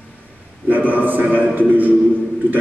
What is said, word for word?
Là-bas, Sarah était le jour, tout à